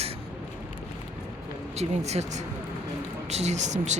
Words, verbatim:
dziewięćset trzydzieści